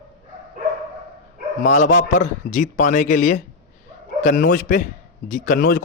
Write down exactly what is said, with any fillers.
मालवा पर जीत पाने के लिए कन्नौज पे जी कन्नौज